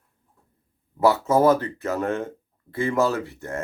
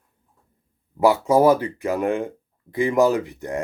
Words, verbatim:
baklava dükkanı, kıymalı pide,